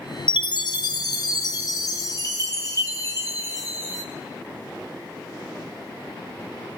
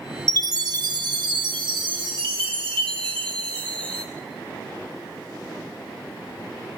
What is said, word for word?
(no speech)